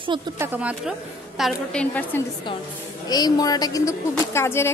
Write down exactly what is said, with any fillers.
সত্তর টাকা মাত্র, তার উপর টেন পার্সেন্ট ডিসকাউন্ট। এই মোড়াটা কিন্তু খুবই কাজের